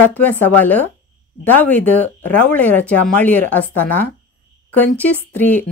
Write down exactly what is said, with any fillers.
सातवें सवाल दावीद रावळेराच्या माळयेर आसतना खंयची स्त्री